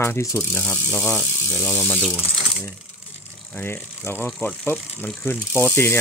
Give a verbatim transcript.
มากที่สุดนะครับแล้วก็เดี๋ยวเราเรามาดูอันนี้เราก็กดปุ๊บมันขึ้นปกติเนี่ย